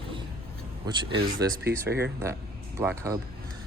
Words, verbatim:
which is this piece right here, that black hub.